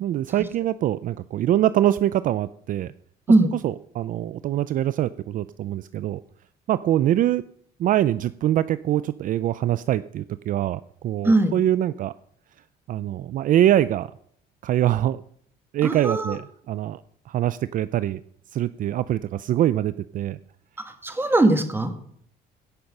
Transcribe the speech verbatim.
なんで最近だとなんかこういろんな楽しみ方もあって、まあ、それこそあのお友達がいらっしゃるってことだったと思うんですけど、まあ、こう寝る前にじゅっぷんだけこうちょっと英語を話したいっていう時はこうそうはい。いうなんかあの、まあ、エーアイ が会話を英会話でああの話してくれたりするっていうアプリとかすごい今出てて、あ、そうなんですか？